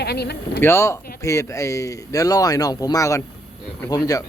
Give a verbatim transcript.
อันนี้มันเดี๋ยวเพจไอเดี๋ยวรอให้น้องผมมาก่อนเดี๋ยวผมจะ